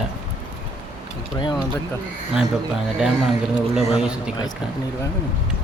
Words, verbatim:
அப்புறம் ஏன் வந்திருக்கா நான் இப்போ அந்த டேம் அங்கேருந்து உள்ளே போய் சுற்றி காட்டுறேன் பண்ணிடுவேன்.